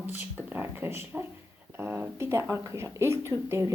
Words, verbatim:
çıktı arkadaşlar. Bir de arkadaşlar ilk Türk devleti